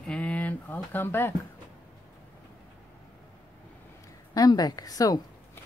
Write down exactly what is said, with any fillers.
and I'll come back. I'm back. So